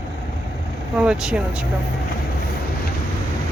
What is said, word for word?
Молодчиночка.